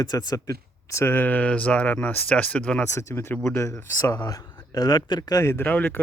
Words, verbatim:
Це, це, це зараз на стяжці дванадцять сантиметрів буде вся електрика, гідравліка.